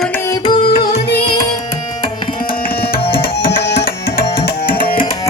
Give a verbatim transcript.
(no speech)